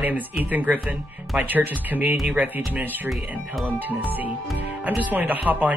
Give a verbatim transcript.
My name is Ethan Griffin. My church is Community Refuge Ministry in Pelham, Tennessee. I'm just wanting to hop on